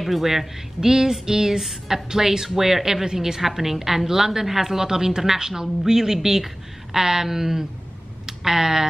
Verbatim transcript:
everywhere. This is a place where everything is happening, and London has a lot of international, really big um, uh,